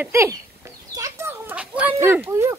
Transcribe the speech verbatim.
Teh. Jatuh kemampuan aku yuk.